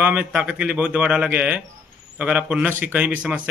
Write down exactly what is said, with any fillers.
दवा में ताकत के लिए बहुत दवा डाला गया है। तो अगर आपको नस की कहीं भी समस्या